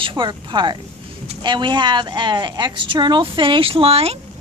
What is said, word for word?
work part, and we have an external finish line